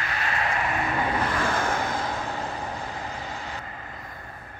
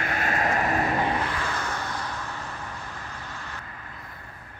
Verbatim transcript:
(no speech)